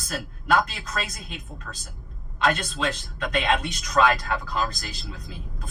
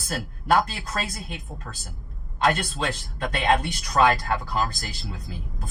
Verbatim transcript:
Listen, not be a crazy, hateful person. I just wish that they at least tried to have a conversation with me before